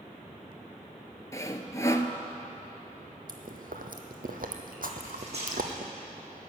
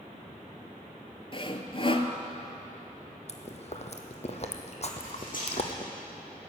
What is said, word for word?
(no speech)